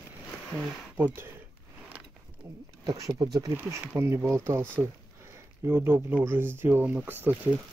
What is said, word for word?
под, так что подзакрепить, чтобы он не болтался. И удобно уже сделано, кстати,